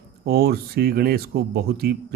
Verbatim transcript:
और श्री गणेश को बहुत ही